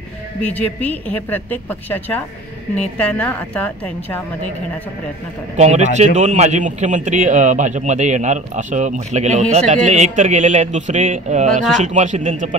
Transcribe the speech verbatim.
BJP हे प्रत्येक पक्षाच्या नेत्यांना आता त्यांच्यामध्ये घेण्याचा प्रयत्न करतात। काँग्रेसचे दोन माजी मुख्यमंत्री भाजपमध्ये येणार असं म्हटलं गेलं होतं, त्यातले एक तर गेलेले आहेत, दुसरे सुशीलकुमार शिंदेंचं पण